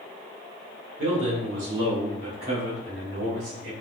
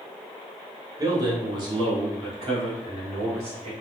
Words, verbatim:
The building was low but covered an enormous